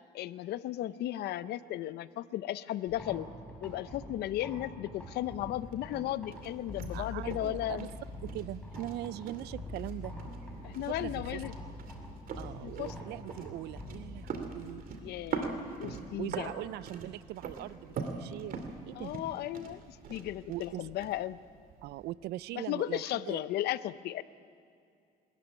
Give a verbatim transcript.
المدرسة مثلًا فيها ناس لمّا الفصل ما يبقاش حد دخله، ويبقى الفصل مليان ناس بتتخانق مع بعض، كنا إحنا نقعد نتكلم جنب بعض ع كده عادي، لأ ولا بالضبط كده، إحنا ما يشغلناش الكلام ده، إحنا الفُسحة في مالنا ومال الفُسحة. آه، الفُسحة. ولعب في الأولى، يا لهوي! ياه! وSteager. ويزعقوا لنا عشان بنكتب على الأرض بالطباشير، إيه ده؟ آه أيوه، Steager كنت و وف باحبها أوي. آه، والطباشير بس ما لمّا لو كنتش حد شاطرة للأسف يعني.